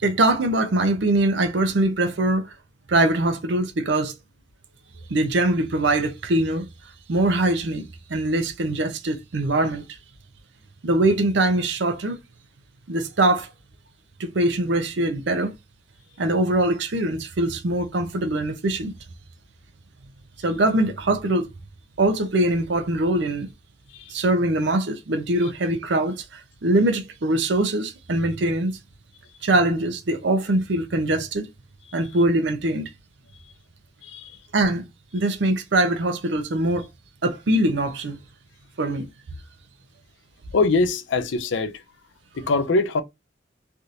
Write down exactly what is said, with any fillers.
Yeah, talking about my opinion, I personally prefer private hospitals because they generally provide a cleaner, more hygienic, and less congested environment. The waiting time is shorter, the staff to patient ratio is better, and the overall experience feels more comfortable and efficient. So, government hospitals also play an important role in serving the masses, but due to heavy crowds, limited resources, and maintenance challenges, they often feel congested and poorly maintained. And this makes private hospitals a more appealing option for me. Oh, yes, as you said, the corporate hospitals